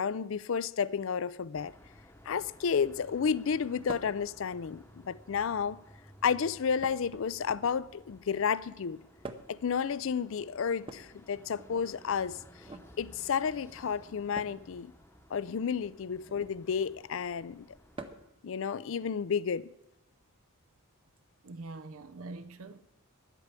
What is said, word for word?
Down before stepping out of a bed. As kids, we did without understanding, but now I just realized it was about gratitude, acknowledging the earth that supports us. It subtly taught humanity or humility before the day and you know even bigger. Yeah, yeah, very true.